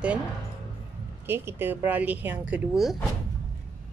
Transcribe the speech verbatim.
Okey, kita beralih yang kedua.